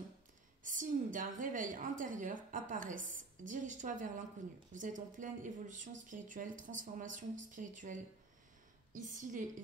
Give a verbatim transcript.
Signes d'un réveil intérieur apparaissent. Dirige-toi vers l'inconnu. Vous êtes en pleine évolution spirituelle, transformation spirituelle. Ici, les,